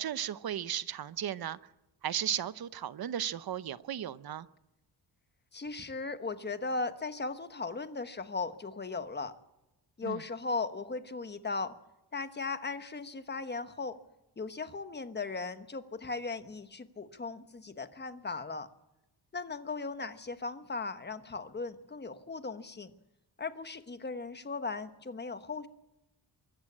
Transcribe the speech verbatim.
正式会议时常见呢？还是小组讨论的时候也会有呢？其实我觉得在小组讨论的时候就会有了。有嗯，时候我会注意到，大家按顺序发言后，有些后面的人就不太愿意去补充自己的看法了。那能够有哪些方法让讨论更有互动性，而不是一个人说完就没有后